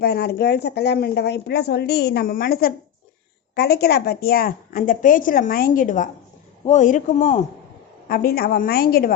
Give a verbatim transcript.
பதினாறு கேர்ள்ஸை கல்யாணம் பண்ணிட்டவன் இப்படிலாம் சொல்லி நம்ம மனசை கலைக்கிறா பார்த்தியா, அந்த பேச்சில் மயங்கிடுவா. ஓ இருக்குமோ அப்படின்னு அவள் மயங்கிடுவா.